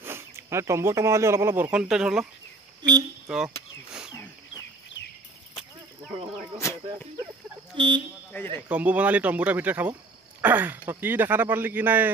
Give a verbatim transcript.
মানে তম্বু একটা বনালি অলপ অলপ বৰষুণ দিতে ধৰিল তো তম্বু বনালি তম্বুটাৰ ভিতৰত খাব তো কি দেখাতে পাৰলি কি নাই